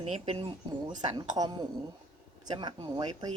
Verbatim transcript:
อันนี้เป็นหมูสันคอหมูจะหมักหมูไว้เพื่อ